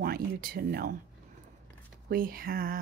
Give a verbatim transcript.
want you to know. We have